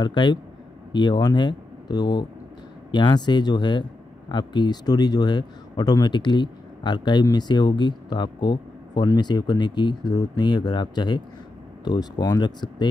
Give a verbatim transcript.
Archive ये on है तो यहाँ से जो है आपकी स्टोरी जो है ऑटोमेटिकली आर्काइव में सेव होगी, तो आपको फ़ोन में सेव करने की ज़रूरत नहीं है। अगर आप चाहे तो इसको ऑन रख सकते हैं।